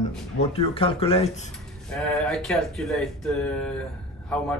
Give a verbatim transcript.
What do you calculate? Uh, I calculate uh, how much